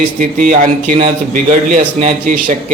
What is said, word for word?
स्थिती आणखीनच बिघडली असण्याची शक्यता